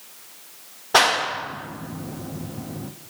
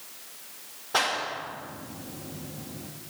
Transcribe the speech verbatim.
(no speech)